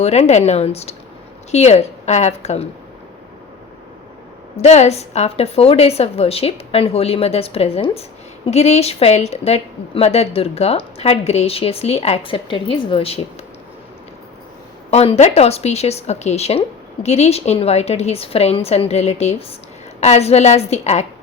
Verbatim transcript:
and announced, "Here I have come." Thus, after four days of worship and Holy Mother's presence, Girish felt that Mother Durga had graciously accepted his worship. On that auspicious occasion, Girish invited his friends and relatives as well as the actors